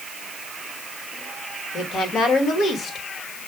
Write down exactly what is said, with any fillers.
It can't matter in the least.